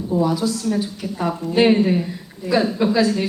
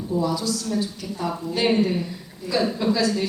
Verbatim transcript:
와줬으면 좋겠다고. 네, 네. 그러니까 몇 가지